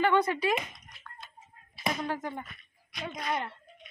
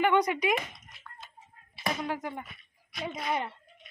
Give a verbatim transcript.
कौन सेटी चला चला